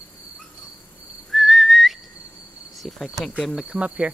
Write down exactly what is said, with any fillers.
See if I can't get him to come up here.